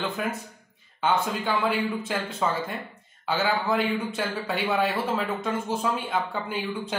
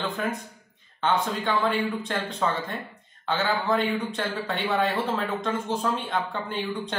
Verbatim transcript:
Hello friends, आप सभी का हमारे यूट्यूब चैनल पे स्वागत है। अगर आप हमारे यूट्यूब चैनल पे पहली बार आए हो तो मैं डॉक्टर अनुज गोस्वामी आपका अपने यूट्यूब चैनल